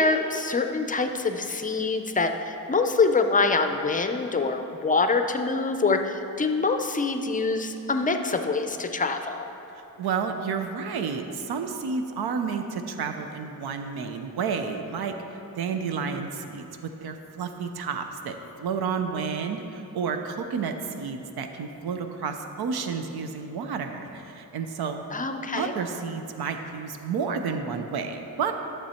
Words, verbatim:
There are certain types of seeds that mostly rely on wind or water to move, or do most seeds use a mix of ways to travel? Well, you're right. Some seeds are made to travel in one main way, like dandelion seeds with their fluffy tops that float on wind, or coconut seeds that can float across oceans using water. And so Okay. other seeds might use more than one way, but